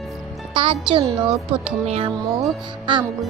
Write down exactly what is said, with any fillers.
তার জন্য প্রথমে আম্মু আমগুলো